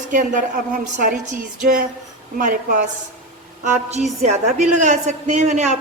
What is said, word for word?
इसके अंदर अब हम सारी चीज़ जो है हमारे पास, आप चीज़ ज़्यादा भी लगा सकते हैं, मैंने